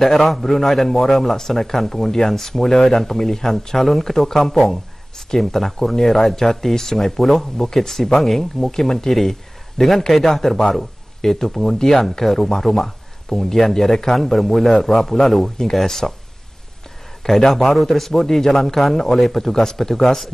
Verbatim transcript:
Daerah Brunei dan Muara melaksanakan pengundian semula dan pemilihan calon ketua kampung. Skim Tanah Kurnia Rakyat Jati Sungai Buloh, Bukit Sibanging, Mukim Mentiri dengan kaedah terbaru, iaitu pengundian ke rumah-rumah. Pengundian diadakan bermula Rabu lalu hingga esok. Kaedah baru tersebut dijalankan oleh petugas-petugas